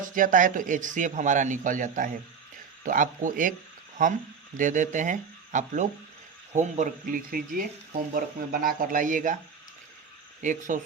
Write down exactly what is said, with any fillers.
जाता है तो एच सी एफ हमारा निकल जाता है। तो आपको एक हम दे देते हैं, आप लोग होमवर्क लिख लीजिए, होमवर्क में बना कर लाइएगा। एक सौ